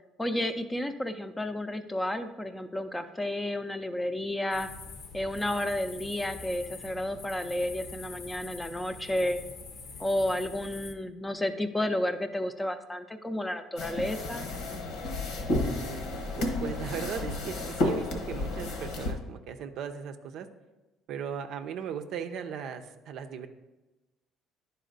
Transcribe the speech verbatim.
Oye, ¿y tienes, por ejemplo, algún ritual? Por ejemplo, un café, una librería, eh, una hora del día que sea sagrado para leer, ya sea en la mañana, en la noche, o algún, no sé, tipo de lugar que te guste bastante, como la naturaleza. Pues, la verdad es que sí, sí he visto que muchas personas como que hacen todas esas cosas, pero a a mí no me gusta ir a las a las librerías